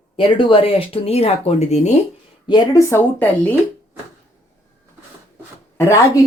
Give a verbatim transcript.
ಎರಡೂವರೆ ಅಷ್ಟು ನೀರು ಹಾಕ್ಕೊಂಡಿದ್ದೀನಿ. ಎರಡು ಸೌಟಲ್ಲಿ ರಾಗಿ